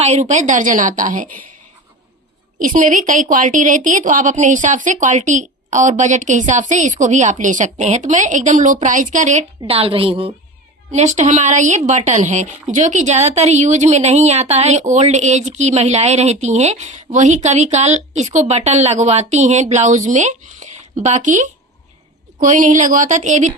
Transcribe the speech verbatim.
Five रुपए दर्जन आता है। इसमें भी कई क्वालिटी रहती है, तो आप अपने हिसाब से क्वालिटी और बजट के हिसाब से इसको भी आप ले सकते हैं। तो मैं एकदम लो प्राइस का रेट डाल रही हूँ। नेक्स्ट हमारा ये बटन है, जो कि ज्यादातर यूज में नहीं आता है। ओल्ड एज की महिलाएं रहती हैं, वही कभी काल इसको बटन लगवाती हैं ब्लाउज में, बाकी कोई नहीं लगवाता। तो ये भी